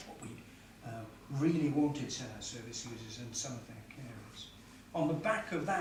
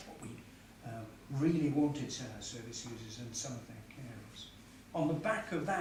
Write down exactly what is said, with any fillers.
what we uh, really wanted to our service users and some of their carers. On the back of that,